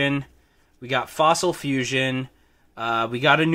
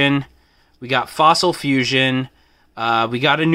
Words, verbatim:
We got Fossil Fusion. Uh, we got a new